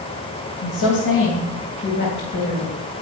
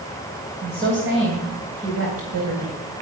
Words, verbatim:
And so saying, he wept bitterly.